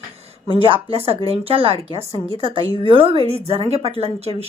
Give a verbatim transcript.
म्हणजे आपल्या सगळ्यांच्या लाडक्या संगीताताई वेळोवेळी जरांगे पाटलांच्या विषयी